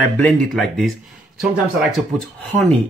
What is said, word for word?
I blend it like this. Sometimes I like to put honey